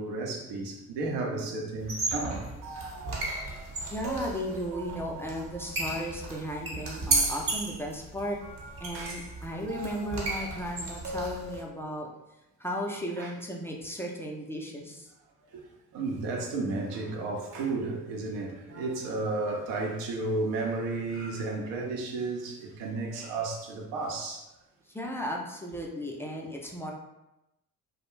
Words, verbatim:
recipes, they have a certain charm. Yeah, they do, you know, and the stories behind them are often the best part. And I remember my grandma telling me about how she learned to make certain dishes. Um, that's the magic of food, isn't it? It's uh, tied to memories and traditions. It connects us to the past. Yeah, absolutely. And it's more